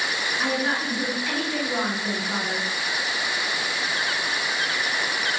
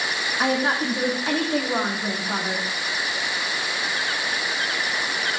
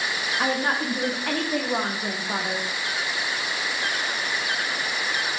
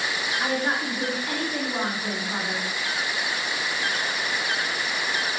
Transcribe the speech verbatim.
I have not been doing anything wrong, grandfather.